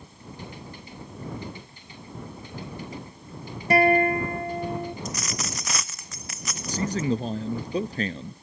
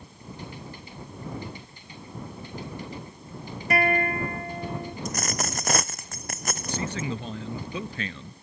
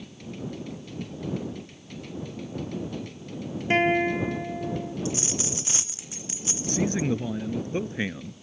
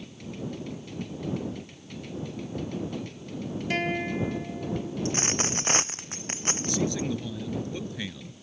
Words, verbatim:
Seizing the violin with both hands,